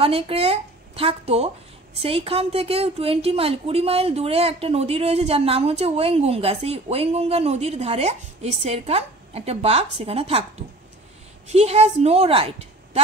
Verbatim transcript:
অনেকরে থাকতো সেইখান থেকে টোয়েন্টি মাইল কুড়ি মাইল দূরে একটা নদী রয়েছে যার নাম হচ্ছে ওয়েঙ্গঙ্গা। সেই ওয়েঙ্গঙ্গা নদীর ধারে এই শেরখান একটা বাঘ সেখানে থাকতো। He has no right